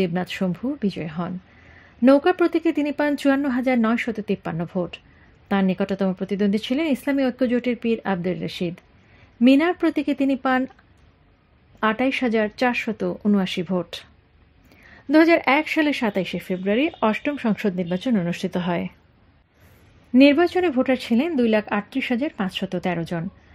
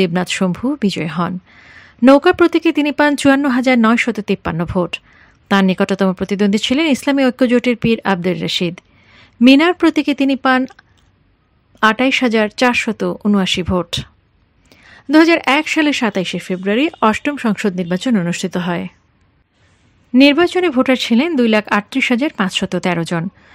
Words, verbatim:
দেবনাথ শম্ভু বিজয়ী হন। নৌকা প্রতীকে তিনি পান চুয়ান্ন হাজার নয়শত তিপ্পান্ন ভোট। তার নিকটতম প্রতিদ্বন্দ্বী ছিলেন ইসলামী ঐক্যজোটের পীর আব্দুর রশিদ। মিনার প্রতীকে তিনি পান আটাইশ হাজার চারশত উনআশি ভোট। দু হাজার এক সালের সাতাইশে ফেব্রুয়ারি অষ্টম সংসদ নির্বাচন অনুষ্ঠিত হয়। নির্বাচনে ভোটার ছিলেন দুই লাখ আটত্রিশ হাজার পাঁচশত তেরো জন।